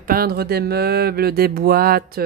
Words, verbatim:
peindre des meubles, des boîtes,